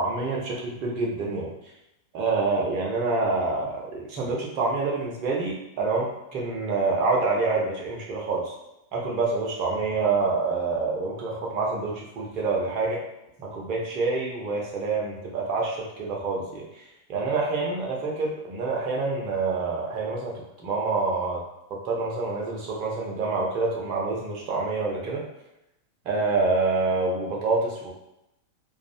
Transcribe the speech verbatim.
طعمية بشكل كبير جدا يعني. آه يعني انا سندوتش الطعميه ده بالنسبه لي انا ممكن آه، اقعد عليه عادي، مفيش اي مشكله خالص. اكل بقى سندوتش طعميه، آه ممكن اخبط معاه سندوتش فول كده ولا حاجه مع كوبايه شاي ويا سلام، تبقى اتعشت كده خالص يعني. يعني انا احيانا انا فاكر ان انا احيانا آه، احيانا مثلا كنت ماما تضطر مثلا وانا نازل الصبح مثلا من الجامعه او كده تقوم عامله لي سندوتش طعميه ولا كده، آه وبطاطس